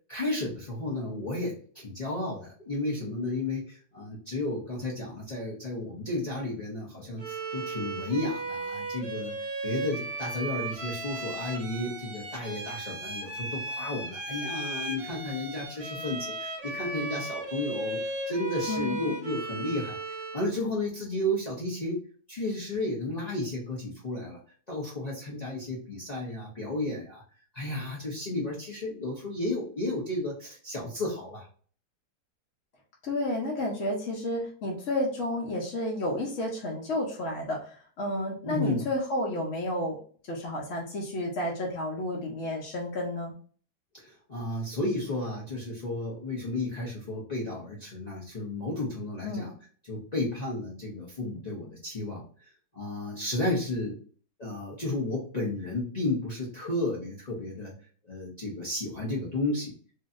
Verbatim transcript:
开始的时候呢，我也挺骄傲的，因为什么呢？因为啊、呃只有刚才讲了，在在我们这个家里边呢，好像都挺文雅的啊。这个别的这大杂院儿的一些叔叔阿姨、这个大爷大婶儿们，有时候都夸我们，哎呀，你看看人家知识分子，你看看人家小朋友，真的是嗯又又很厉害。完了之后呢，自己有小提琴，确实也能拉一些歌曲出来了，到处还参加一些比赛呀、表演呀。哎呀，就心里边儿其实有时候也有也有这个小自豪吧。对，那感觉其实你最终也是有一些成就出来的。嗯，那你最嗯。后有没有就是好像继续在这条路里面深耕呢？啊，所以说啊，就是说为什么一开始说背道而驰呢？就是某种程度来讲，嗯，就背叛了这个父母对我的期望。啊，实在是，呃，就是我本人并不是特别特别的，呃，这个喜欢这个东西。